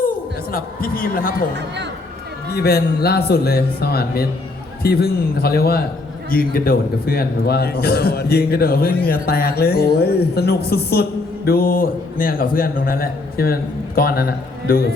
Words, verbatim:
และสำหรับพี่พีมนะครับผมพี่เป็นล่าสุดเลยสมานมิตรพี่เพิ่งเขาเรียกว่ายืนกระโดดกับเพื่อนหรือว่ายืนกระโดดเพื่อนเหงื่อแตกเลยสนุกสุดๆดูเนี่ยกับเพื่อนตรงนั้นแหละที่มันก้อนนั้นอะดู